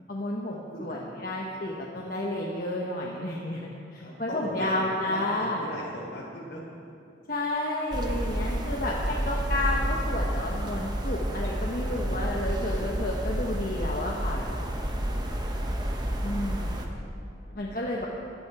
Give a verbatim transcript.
เอาม้วนผมสวยไม่ได้สิ เราต้องได้ layer หน่อย อะไรอย่างเงี้ย ไว้ผมยาวจ้ะ ลายสวยมากขึ้นเนาะ ใช่ อะไรอย่างเงี้ย คือแบบให้ก้าว ๆ ก็สวยแล้ว ม้วนจุกอะไรก็ไม่รู้อะ เลอะเทอะ ๆ ก็ดูดีแล้วอะค่ะ อืม มันก็เลยแบบ